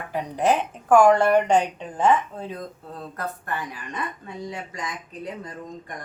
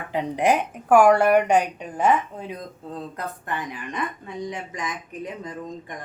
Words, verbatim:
കോട്ടൻ്റെ കോളേർഡ് ആയിട്ടുള്ള ഒരു കഫ്താനാണ്. നല്ല ബ്ലാക്കിൽ മെറൂൺ കളർ